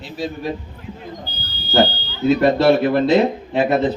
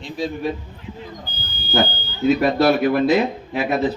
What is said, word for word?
ఏం పేరు మీ పేరు సార్? ఇది పెద్దవాళ్ళకి ఇవ్వండి. ఏకాదశి